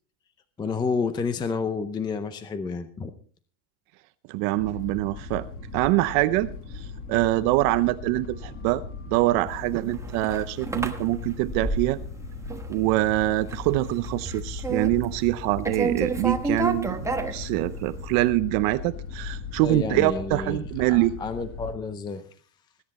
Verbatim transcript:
وانا هو تاني سنة والدنيا ماشية حلوة يعني. طب يا عم ربنا يوفقك، اهم حاجه آه، دور على الماده اللي انت بتحبها، دور على حاجه اللي انت شايف ان انت ممكن تبدع فيها وتاخدها كتخصص. يعني دي نصيحه Attend to the ل- ليك flapping dog يعني. door better. س- في خلال جامعتك شوف أي انت ايه اكتر حاجه يعني انت مايل ع- ليها. عامل الحوار ده ازاي؟